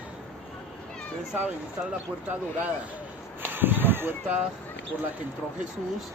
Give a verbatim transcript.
Ustedes saben, esta es la puerta dorada, la puerta por la que entró Jesús